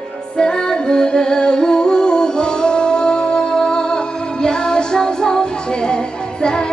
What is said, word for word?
散不的午后，要像从前在